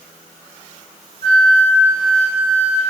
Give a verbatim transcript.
(no speech)